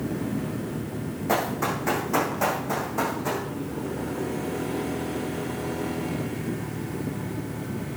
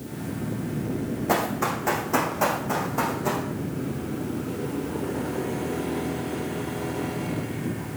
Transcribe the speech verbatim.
(no speech)